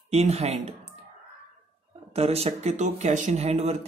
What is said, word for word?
in hand, तर शक्यतो cash in हँडवरती